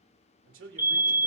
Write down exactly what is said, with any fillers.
Until you reach a